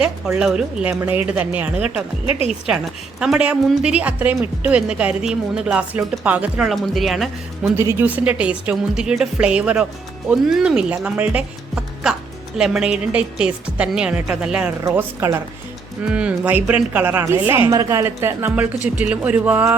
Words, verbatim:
ഉള്ള ഒരു ലെമണേഡ് തന്നെയാണ് കേട്ടോ. നല്ല ടേസ്റ്റാണ്. നമ്മുടെ ആ മുന്തിരി അത്രയും ഇട്ടു എന്ന് കരുതി ഈ മൂന്ന് ഗ്ലാസ്സിലോട്ട് പാകത്തിനുള്ള മുന്തിരിയാണ്. മുന്തിരി ജ്യൂസിൻ്റെ ടേസ്റ്റോ മുന്തിരിയുടെ ഫ്ലേവറോ ഒന്നുമില്ല. നമ്മളുടെ പക്ക ലെമണേഡിൻ്റെ ടേസ്റ്റ് തന്നെയാണ് കേട്ടോ. നല്ല റോസ് കളർ, വൈബ്രൻറ്റ് കളറാണ്. സമ്മർ കാലത്ത് നമ്മൾക്ക് ചുറ്റിലും ഒരുപാട്